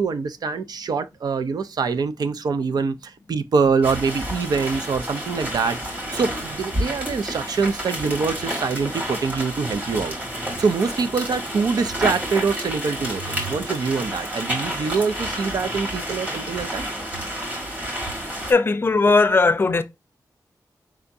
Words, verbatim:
to understand short uh, you know silent things from even people or maybe events or something like that. So they, they are the instructions that universe is silently putting you to help you out. So most people are too distracted or cynical to notice. What's your view on that? Uh, do, you, do you also see that in people or something like that? Yeah, people were uh, too